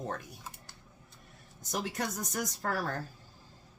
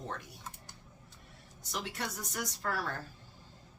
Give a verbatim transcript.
forty. So because this is firmer,